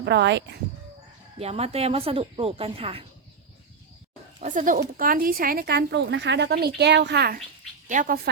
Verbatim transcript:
ร้อยเดี๋ยวมาเตรียมวัสดุปลูกกันค่ะวัสดุอุปกรณ์ที่ใช้ในการปลูกนะคะแล้วก็มีแก้วค่ะแก้วกาแฟ